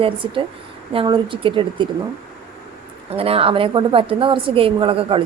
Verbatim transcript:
വിചാരിച്ചിട്ട് ഞങ്ങളൊരു ടിക്കറ്റ് എടുത്തിരുന്നു. അങ്ങനെ അവനെ കൊണ്ട് പറ്റുന്ന കുറച്ച് ഗെയിമുകളൊക്കെ കളിച്ചു.